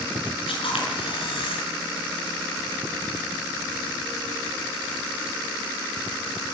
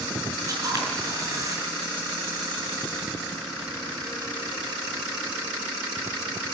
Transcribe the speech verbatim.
(no speech)